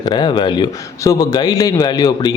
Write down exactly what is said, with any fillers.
இருக்கிற value. So இப்போ guideline value அப்படிங்க